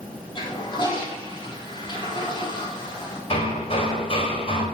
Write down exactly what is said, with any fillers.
(no speech)